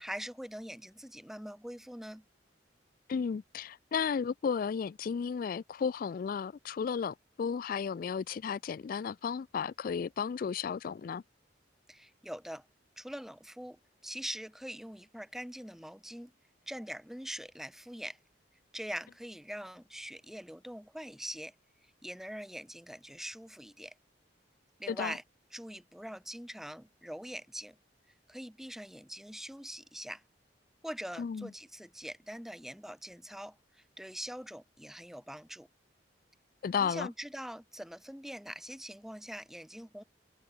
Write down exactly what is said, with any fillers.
还是会等眼睛自己慢慢恢复呢？嗯，那如果眼睛因为哭红了，除了冷敷，还有没有其他简单的方法可以帮助消肿呢？有的，除了冷敷，其实可以用一块干净的毛巾蘸点儿温水来敷眼，这样可以让血液流动快一些，也能让眼睛感觉舒服一点。是的，另外，注意不要经常揉眼睛，可以闭上眼睛休息一下，或者做嗯，几次简单的眼保健操，对消肿也很有帮助。知道了。你想知道怎么分辨哪些情况下眼睛红？